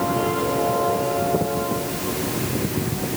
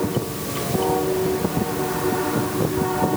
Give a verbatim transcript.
(no speech)